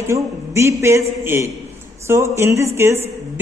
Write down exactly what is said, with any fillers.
to B page A. So in this case